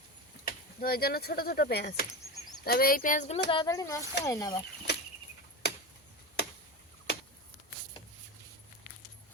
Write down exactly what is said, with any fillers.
তো ওই জন্য ছোটো ছোটো পেঁয়াজ, তবে এই পেঁয়াজগুলো তাড়াতাড়ি নষ্ট হয় না আবার।